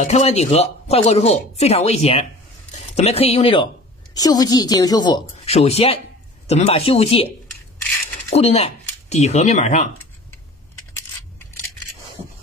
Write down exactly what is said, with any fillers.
碳酸底壳坏过之后非常危险，咱们可以用这种修复器进行修复。首先，咱们把修复器固定在底盒面板上。